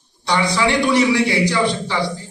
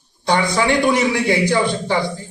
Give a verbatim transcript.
धाडसाने तो निर्णय घ्यायची आवश्यकता असते.